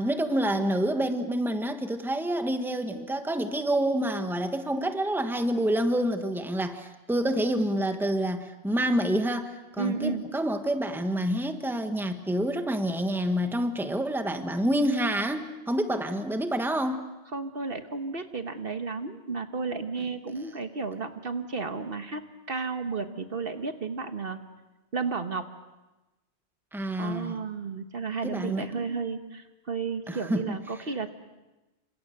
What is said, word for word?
Nói chung là nữ ở bên bên mình á, thì tôi thấy á, đi theo những cái có những cái gu mà gọi là cái phong cách nó rất là hay, như Bùi Lan Hương là thuộc dạng là tôi có thể dùng là từ là ma mị ha. Ừ, Còn cái ừ. có một cái bạn mà hát ờ, nhạc kiểu rất là nhẹ nhàng mà trong trẻo là bạn bạn Nguyên Hà á. Không biết bà bạn bạn biết bà đó không? Không, tôi lại không biết về bạn đấy lắm, mà tôi lại nghe cũng cái kiểu giọng trong trẻo mà hát cao mượt thì tôi lại biết đến bạn à, Lâm Bảo Ngọc. Ờ, À chắc là hai cái đứa mình bạn lại hơi hơi hơi kiểu như là có khi là